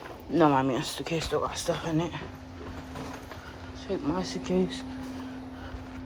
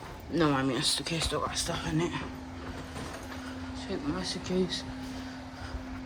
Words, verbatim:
No, mami, a suitcase still got stuff in it. Take my suitcase.